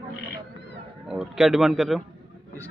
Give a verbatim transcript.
और क्या डिमांड कर रहे हो?